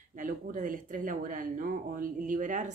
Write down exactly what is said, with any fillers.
la locura del estrés laboral, ¿no? O liberarse